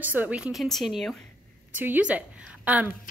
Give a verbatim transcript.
so that we can continue to use it. Um,